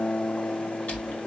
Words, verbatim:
(no speech)